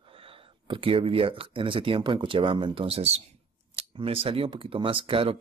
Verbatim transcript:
porque yo vivía en ese tiempo en Cochabamba, entonces me salió un poquito más caro